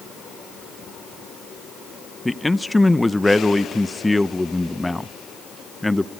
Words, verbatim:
The instrument was readily concealed within the mouth, and the